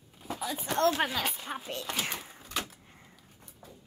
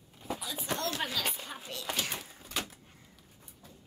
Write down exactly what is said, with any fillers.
Let's open this puppy.